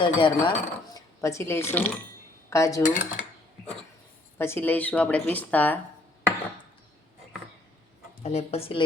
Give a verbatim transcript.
જારમાં પછી લઈશું કાજુ, પછી લઈશું આપણે પિસ્તા અને પછી